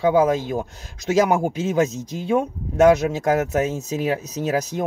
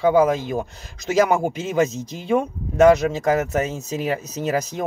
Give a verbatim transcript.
ее, что я могу перевозить ее, даже, мне кажется, Сини Россия